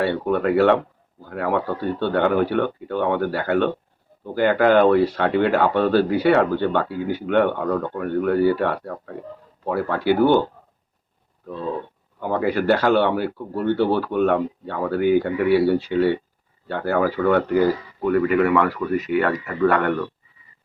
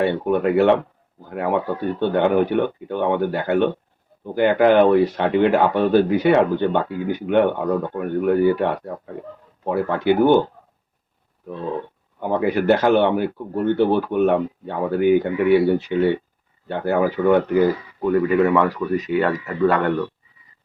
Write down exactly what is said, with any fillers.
আমি কলকাতা গেলাম, ওখানে আমার তথ্যচিত্র দেখানো হয়েছিল, এটাও আমাদের দেখালো। ওকে একটা ওই সার্টিফিকেট আপাতত দিছে, আর বলছে বাকি জিনিসগুলো আরও ডকুমেন্টসগুলো যেটা আছে আপনাকে পরে পাঠিয়ে দেবো। তো আমাকে এসে দেখালো, আমি খুব গর্বিত বোধ করলাম যে আমাদের এখানকারই একজন ছেলে, যাকে আমরা ছোটোবেলা থেকে কোলে পিঠে করে মানুষ করছি, সেই এক দূর আগালো।